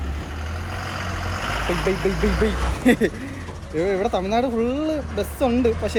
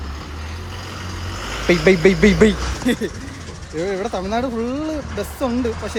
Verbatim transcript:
Bye bye bye bye bye. ഇവിടെ Tamil Nadu full ബസ്സുണ്ട്, പക്ഷെ